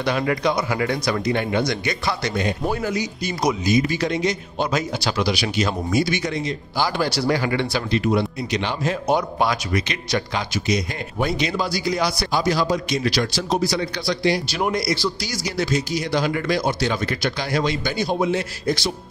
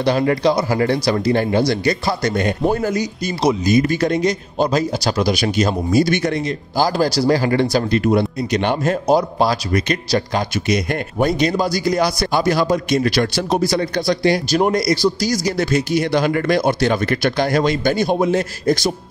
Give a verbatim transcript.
Hundred का और एक सौ उन्यासी रन इनके खाते में है। मोइन अली टीम को लीड भी करेंगे और भाई अच्छा प्रदर्शन की हम उम्मीद भी करेंगे। आठ मैचेस में एक सौ बहत्तर रन इनके नाम है और पांच विकेट चटका चुके हैं। वहीं गेंदबाजी के लिहाज से आप यहाँ पर केन रिचर्डसन को भी सेलेक्ट कर सकते हैं, जिन्होंने एक सौ तीस गेंदें फेंकी है द हंड्रेड में और तेरह विकेट चटकाए हैं। वहीं बेनी हॉवेल ने एक सौ